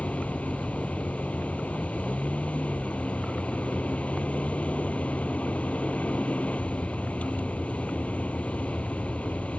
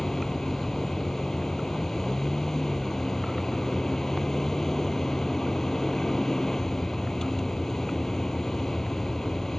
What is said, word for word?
(no speech)